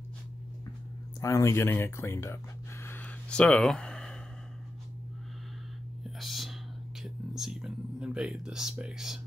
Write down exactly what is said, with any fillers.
Finally getting it cleaned up. So, yes, kittens even invade this space.